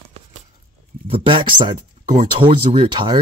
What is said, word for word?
the backside going towards the rear tire.